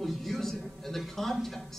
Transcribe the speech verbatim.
use it in the context.